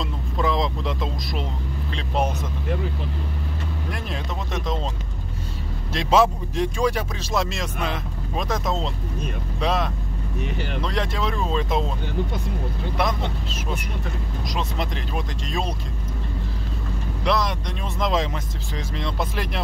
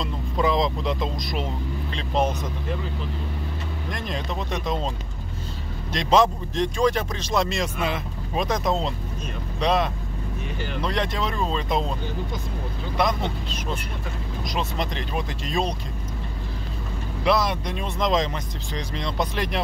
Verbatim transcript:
Он вправо куда-то ушел, клепался. Первый подъем. Не-не, это вот это он. Где бабу, где тетя пришла местная. Вот это он. Нет. Да. Нет. Ну я тебе говорю, это он. Ну посмотрим. Да, ну что смотреть, вот эти елки. Да, до неузнаваемости все изменено. Последняя